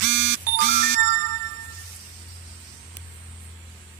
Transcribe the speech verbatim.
(no speech)